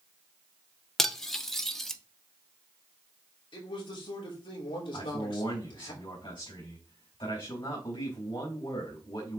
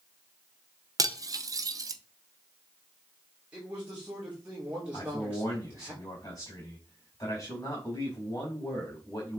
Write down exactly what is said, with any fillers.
It was the sort of thing one does I not forewarn you, expect to happen. Signor Pastrini, that I shall not believe one word what you